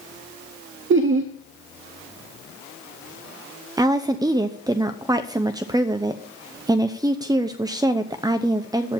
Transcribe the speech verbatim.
Alice and Edith did not quite so much approve of it, and a few tears were shed at the idea of Edward